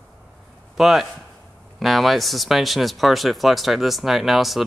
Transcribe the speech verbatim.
But now my suspension is partially flexed right this right now, so the